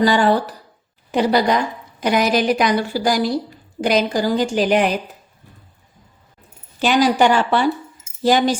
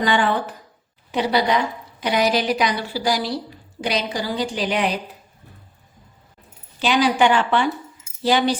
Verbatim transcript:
करणार आहोत. तर बघा, राहिलेले तांदूळसुद्धा मी ग्राइंड करून घेतलेले आहेत. त्यानंतर आपण या मिस